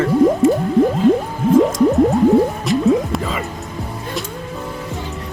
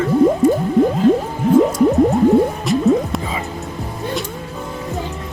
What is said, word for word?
ยอด